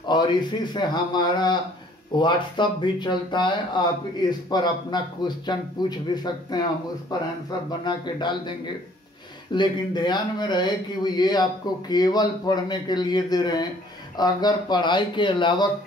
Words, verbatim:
और इसी से हमारा व्हाट्सएप भी चलता है। आप इस पर अपना क्वेश्चन पूछ भी सकते हैं, हम उस पर आंसर बना के डाल देंगे। लेकिन ध्यान में रहे कि ये आपको केवल पढ़ने के लिए दे रहे हैं। अगर पढ़ाई के अलावा